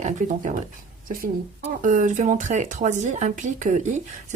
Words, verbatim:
un peu d'envers. C'est fini. Euh, je vais montrer trois i implique i.